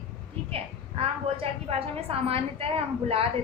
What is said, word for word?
ठीक है, आम बोलचाल की भाषा में सामान्यतः हम बुला देते